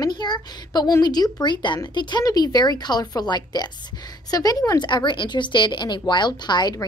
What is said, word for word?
in here, but when we do breed them, they tend to be very colorful like this. So if anyone's ever interested in a wild pied